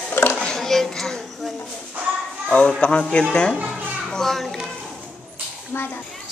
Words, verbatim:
और कहाँ खेलते हैं?